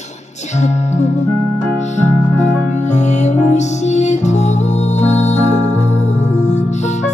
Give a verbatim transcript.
자꾸 몰래 오시던